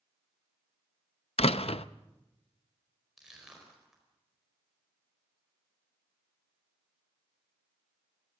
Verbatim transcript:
(no speech)